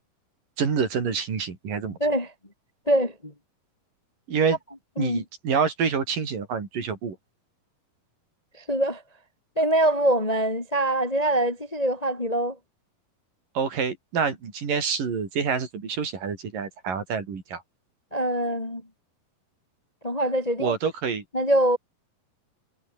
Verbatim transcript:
真的真的清醒，应该这么说。对对，因为你你要追求清醒的话，你追求不稳。是的。哎，那要不我们下接下来继续这个话题喽？OK，那你今天是接下来是准备休息，还是接下来还要再录一条？嗯，等会儿再决定。我都可以。那就